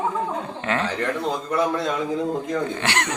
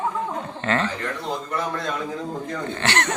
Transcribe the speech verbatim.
കാര്യമായിട്ട് നോക്കിക്കോളാൻ ഞങ്ങളിങ്ങനെ നോക്കിയാൽ മതി.